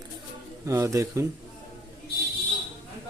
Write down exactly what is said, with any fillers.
দেখুন